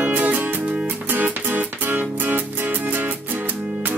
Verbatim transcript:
(no speech)